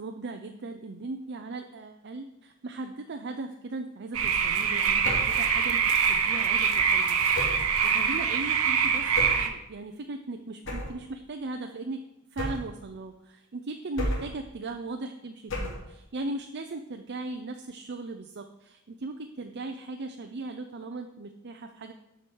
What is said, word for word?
مبدع جدًا إن أنتِ على الأقل محددة هدف كده أنتِ عايزة توصلي له، أو محددة حاجة أنتِ بتحبيها وعايزة توصلي لها. وخلّيني أقول لِك أنتِ بس يعني فكرة إنِّك مش أنتِ مش محتاجة هدف لإنِّك فعلًا واصلة له، أنتِ يمكن محتاجة اتجاه واضح تمشي فيه، يعني مش لازم ترجعي لنفس الشغل بالضبط، أنتِ ممكن ترجعي لحاجة شبيهة له طالما أنتِ مرتاحة في حاجة